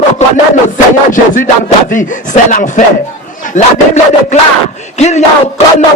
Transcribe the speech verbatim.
Pour connaître le Seigneur Jésus dans ta vie, c'est l'enfer. La Bible déclare qu'il y a encore